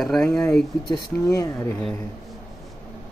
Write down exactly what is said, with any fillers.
कर रहा है यहाँ, एक भी चेस्ट नहीं है। अरे है है